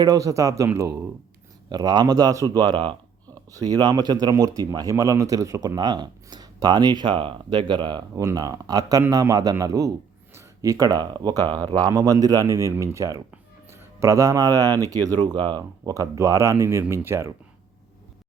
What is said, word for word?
ఏడవ శతాబ్దంలో రామదాసు ద్వారా శ్రీరామచంద్రమూర్తి మహిమలను తెలుసుకున్న తానీషా దగ్గర ఉన్న అక్కన్న మాదన్నలు ఇక్కడ ఒక రామమందిరాన్ని నిర్మించారు. ప్రధానాలయానికి ఎదురుగా ఒక ద్వారాన్ని నిర్మించారు.